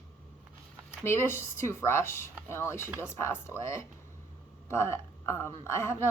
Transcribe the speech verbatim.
Maybe it's just too fresh, you know, like she just passed away. But um, I have no